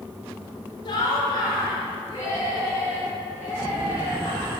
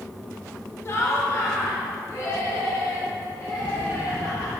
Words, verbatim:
Toma!